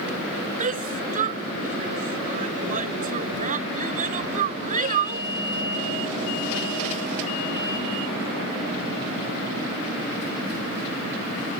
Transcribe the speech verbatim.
Mister I'd like to wrap you in a burrito.